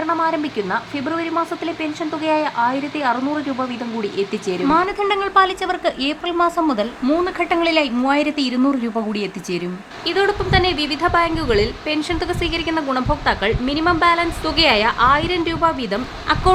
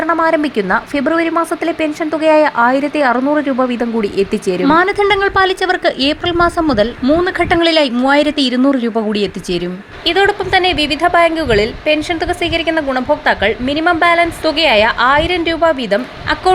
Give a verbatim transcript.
വിതരണം ആരംഭിക്കുന്ന ഫെബ്രുവരി മാസത്തിലെ പെൻഷൻ തുകയായ ആയിരത്തി അറുന്നൂറ് രൂപ വീതം കൂടി എത്തിച്ചേരും. മാനദണ്ഡങ്ങൾ പാലിച്ചവർക്ക് ഏപ്രിൽ മാസം മുതൽ മൂന്ന് ഘട്ടങ്ങളിലായി മൂവായിരത്തി ഇരുന്നൂറ് രൂപ കൂടി എത്തിച്ചേരും. ഇതോടൊപ്പം തന്നെ വിവിധ ബാങ്കുകളിൽ പെൻഷൻ തുക സ്വീകരിക്കുന്ന ഗുണഭോക്താക്കൾ മിനിമം ബാലൻസ് തുകയായ ആയിരം രൂപ വീതം അക്കൗണ്ട്